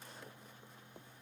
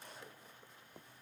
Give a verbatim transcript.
(no speech)